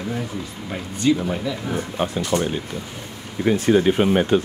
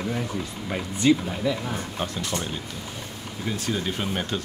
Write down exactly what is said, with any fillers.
Nice is by zip like that. Ask and comment later. You can see the different methods